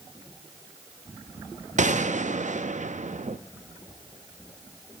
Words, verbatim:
(no speech)